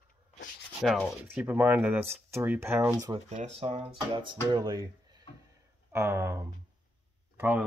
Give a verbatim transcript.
Now, keep in mind that that's three pounds with this on, so that's literally um, probably